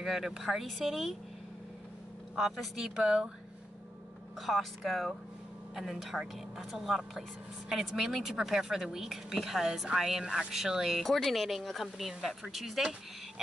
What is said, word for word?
We go to Party City, Office Depot, Costco, and then Target. That's a lot of places. And it's mainly to prepare for the week because I am actually coordinating a company event for Tuesday.